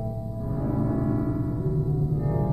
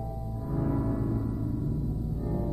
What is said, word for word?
(no speech)